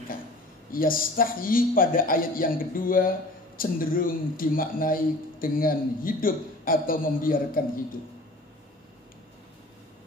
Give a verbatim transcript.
Yastahyi pada ayat yang kedua cenderung dimaknai dengan hidup atau membiarkan hidup.